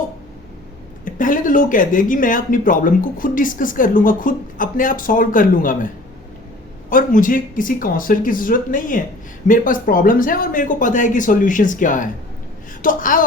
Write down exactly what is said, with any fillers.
पहले तो लोग कहते हैं कि मैं अपनी प्रॉब्लम को खुद डिस्कस कर लूँगा, खुद अपने आप सॉल्व कर लूँगा मैं, और मुझे किसी काउंसलर की ज़रूरत नहीं है, मेरे पास प्रॉब्लम्स हैं और मेरे को पता है कि सॉल्यूशंस क्या है। तो आप